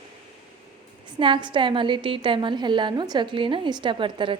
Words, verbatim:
Snacks ಟೈಮಲ್ಲಿ, tea ಟೈಮಲ್ಲಿ ಎಲ್ಲನೂ ಚಕ್ಲಿನ ಇಷ್ಟಪಡ್ತಾರೆ.